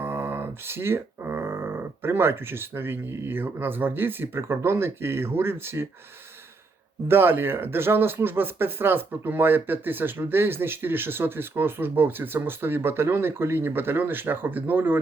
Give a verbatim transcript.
всі приймають участь на війні. І нацгвардійці, і прикордонники, і гурівці. Далі, Державна служба спецтранспорту має п'ять тисяч людей, з них чотири тисячі шістсот військовослужбовців. Це мостові батальйони, колійні батальйони, шляховідновлювальні.